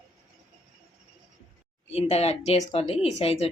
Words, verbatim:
ఇంత కట్ చేసుకోవాలి ఈ సైజు